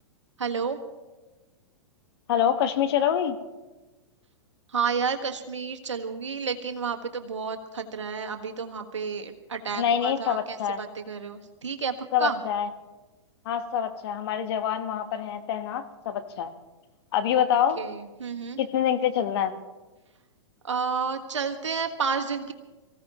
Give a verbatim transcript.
Hello. Hello, Kashmir चलोगी? हाँ यार, कश्मीर चलूंगी लेकिन वहां पे तो बहुत खतरा है। अभी तो वहां पे अटैक नहीं हुआ नहीं, सब था। अच्छा कैसी है। बातें कर रहे हो? ठीक है सब पक्का। अच्छा है। हाँ, सब अच्छा है, हमारे जवान वहां पर हैं तैनात, सब अच्छा है। अभी बताओ, ओके। हम्म हम्म। कितने दिन के लिए चलना है? आ, चलते हैं पांच दिन की।